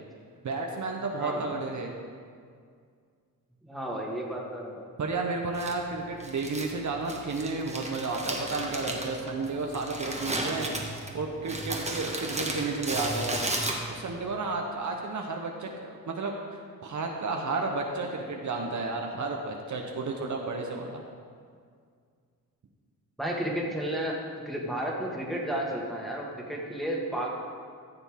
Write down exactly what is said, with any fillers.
Batsman तो बहुत तगड़े थे। हाँ भाई ये बात तो है। पर यार मेरे को ना यार क्रिकेट देखने से ज़्यादा खेलने में बहुत मज़ा आता है। पता नहीं क्या लगता है, संडे को सारे क्रिकेट खेलते हैं और क्रिकेट क्रिकेट खेलने के लिए आते हैं। संडे को ना आज आजकल ना हर बच्चे, मतलब भारत का हर बच्चा क्रिकेट जानता है यार, हर बच्चा, छोटे छोटा बड़े से बड़ा। भाई क्रिकेट खेलना क्रि- भारत में क्रिकेट ज्यादा चलता है यार, क्रिकेट के लिए पाग